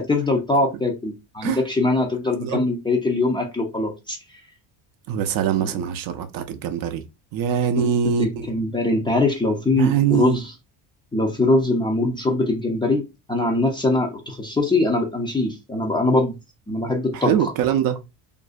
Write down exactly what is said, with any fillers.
هتفضل تقعد تاكل، ما عندكش مانع تفضل مكمل بقية اليوم أكل وخلاص. ويا سلام مثلا على الشوربة بتاعت الجمبري شوربة يعني. الجمبري، أنت عارف لو في يعني رز لو في رز معمول بشوربة الجمبري، أنا عن نفسي أنا تخصصي أنا ببقى مشيف، أنا بقى أنا بطبخ، أنا بحب حلو الطبخ. الكلام ده.